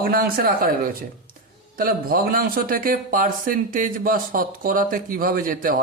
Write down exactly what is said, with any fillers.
ভগ্নাংশের আকারে রয়েছে। তাহলে ভগ্নাংশ থেকে পার্সেন্টেজ বা শতকরাতে কিভাবে যেতে হয়